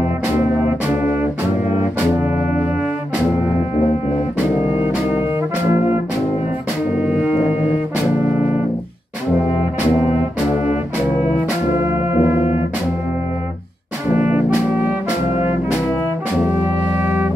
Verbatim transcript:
(no speech)